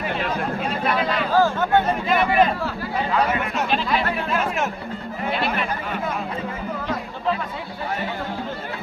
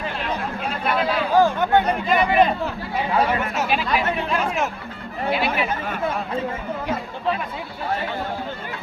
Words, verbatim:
எனக்கு